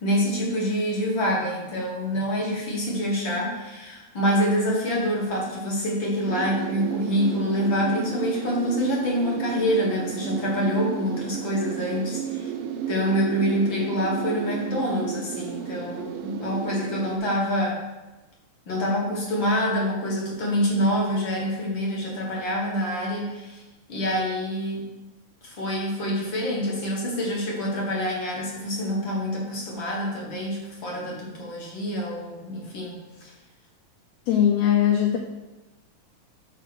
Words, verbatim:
nesse tipo de, de vaga. Então, não é difícil de achar, mas é desafiador o fato de você ter que ir lá imprimir o currículo, levar, principalmente quando você já tem uma carreira, né? Você já trabalhou com outras coisas antes. Então, meu primeiro emprego lá foi no McDonald's, assim. Então, é uma coisa que eu não estava não estava acostumada, uma coisa totalmente nova. Eu já era enfermeira, já trabalhava na área. E aí foi, foi diferente, assim. Não sei se você já chegou a trabalhar em áreas que você não está muito acostumada também, tipo fora da odontologia ou, enfim. Sim, é, eu já